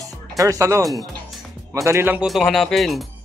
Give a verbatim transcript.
Hair Salon. Madali lang po itong hanapin.